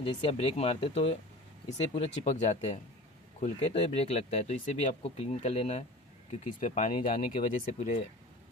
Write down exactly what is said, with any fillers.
जैसे आप ब्रेक मारते तो इसे पूरा चिपक जाते हैं खुल के, तो ये ब्रेक लगता है। तो इसे भी आपको क्लीन कर लेना है, क्योंकि इस पर पानी जाने की वजह से पूरे